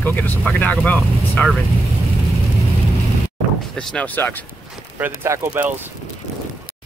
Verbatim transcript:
Go get us some fucking Taco Bell. I'm starving. This snow sucks. Where are the Taco Bells?